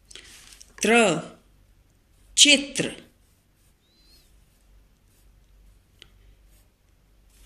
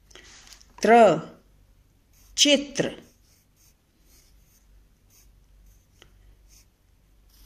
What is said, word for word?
त्र चित्र